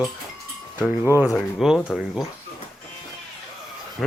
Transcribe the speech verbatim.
돌고 돌고 돌고.